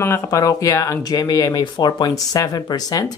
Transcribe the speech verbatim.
Mga kaparokya, ang G M A ay may four point seven percent